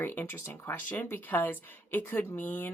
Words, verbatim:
very interesting question because it could mean